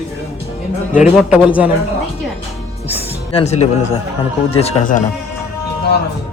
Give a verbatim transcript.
ജഡി മുട്ട പോലെ സാധനം ക്യാൻസൽ പോലെ സാർ നമുക്ക് ഉദ്ദേശിക്കുന്ന സാധനം